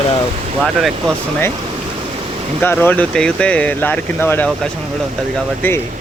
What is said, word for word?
water ఎక్కువ వస్తున్నాయి, ఇంకా రోడ్డు తెగితే లారీ కింద పడే అవకాశం కూడా ఉంటుంది కాబట్టి